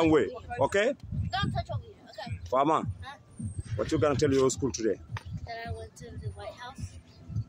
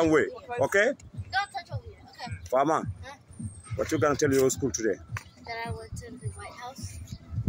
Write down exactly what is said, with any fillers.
way, okay? Don't touch over here, okay? Farmer, huh? What you gonna tell your school today? That I went to the White House.